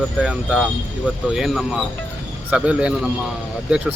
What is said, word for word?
ಇರುತ್ತೆ ಅಂತ ಇವತ್ತು ಏನು ನಮ್ಮ ಸಭೆಯಲ್ಲಿ ಏನು ನಮ್ಮ ಅಧ್ಯಕ್ಷರು